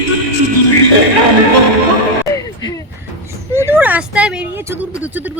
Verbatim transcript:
শুধু রাস্তায় বেরিয়ে চুদুর বুদুর চুদুর